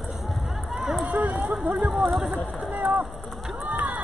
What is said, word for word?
숨 돌리고 여기서 끝내요.